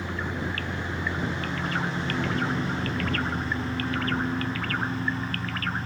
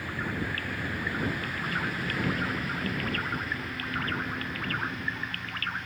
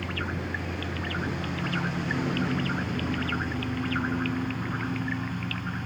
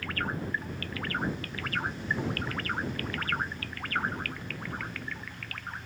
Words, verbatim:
(no speech)